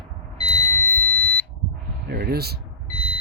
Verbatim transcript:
There it is.